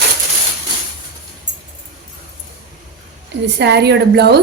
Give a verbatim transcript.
இது சாரியோட பிளவுஸ்.